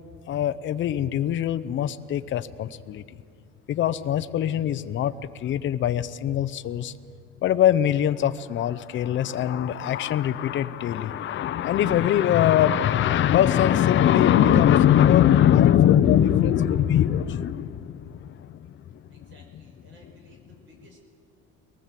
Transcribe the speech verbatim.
uh, every individual must take responsibility because noise pollution is not created by a single source but by millions of small, careless, and action repeated daily. And if every uh, person simply becomes more mindful, the difference would be huge. Exactly. And I believe the biggest